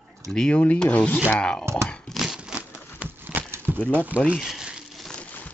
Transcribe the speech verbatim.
Leo Leo style. Good luck, buddy.